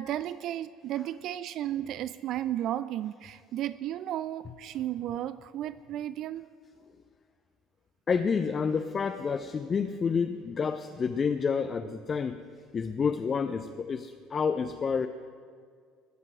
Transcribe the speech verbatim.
Dedica- dedication is mind blogging. Did you know she worked with radium? I did, and the fact that she didn't fully grasp the danger at the time is both one insp- is how inspiring.